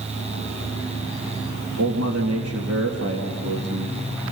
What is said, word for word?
Old Mother Nature verified it for you.